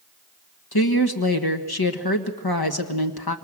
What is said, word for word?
Two years later, she had heard the cries of an entire